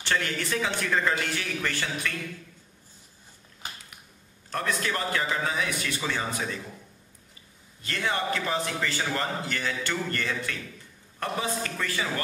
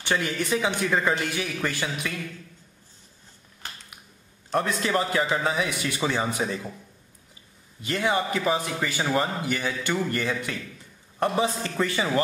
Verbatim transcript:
चलिए इसे कंसीडर कर लीजिए इक्वेशन थ्री। अब इसके बाद क्या करना है, इस चीज को ध्यान से देखो। ये है आपके पास इक्वेशन वन, ये है टू, ये है थ्री। अब बस इक्वेशन वन